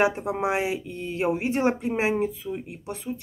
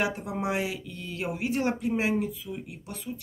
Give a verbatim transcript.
девятого мая, и я увидела племянницу, и по сути